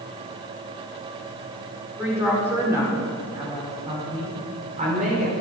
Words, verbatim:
Three drops or enough? Alice asked me. I'm Megan.